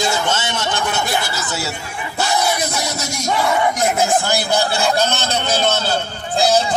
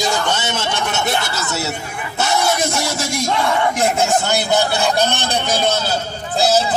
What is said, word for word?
भाई माता पर के सैयद ताऊ लगे सैयद जी ये साईं बाग के कमांडो पहलवान